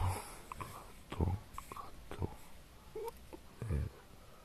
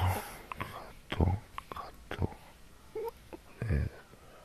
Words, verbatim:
カットカットえー